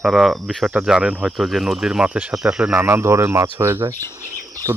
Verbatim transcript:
তারা বিষয়টা জানেন হয়তো যে নদীর মাছের সাথে আসলে নানান ধরনের মাছ হয়ে যায়। তো